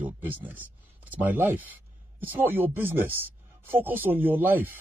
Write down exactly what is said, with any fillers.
your business. It's my life. It's not your business. Focus on your life.